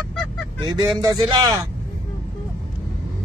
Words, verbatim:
B B M daw sila.